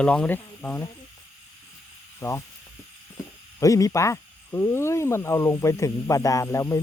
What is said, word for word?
ลองดิลองดิลองเฮ้ยมีปลาเฮ้ยมันเอาลงไปถึงบาดาลแล้วไม่